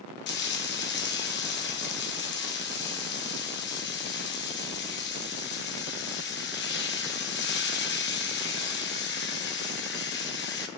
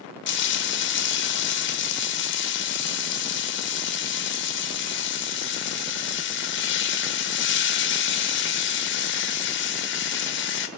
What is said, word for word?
(no speech)